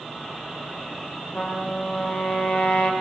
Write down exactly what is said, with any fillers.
(no speech)